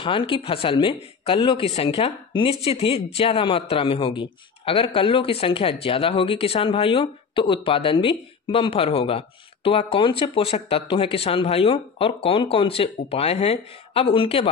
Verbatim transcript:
धान की फसल में कल्लों की संख्या निश्चित ही ज़्यादा मात्रा में होगी। अगर कल्लों की संख्या ज़्यादा होगी किसान भाइयों तो उत्पादन भी बम्पर होगा। तो वह कौन से पोषक तत्व हैं किसान भाइयों और कौन कौन से उपाय हैं, अब उनके